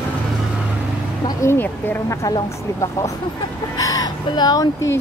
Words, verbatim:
Mainit pero naka long sleeve ako. Wala akong t-shirt.